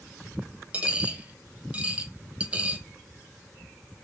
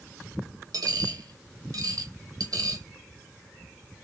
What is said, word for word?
(no speech)